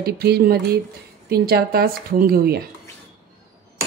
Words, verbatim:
फ्रीजमध्ये तीन चार तास ठेवून घेऊया।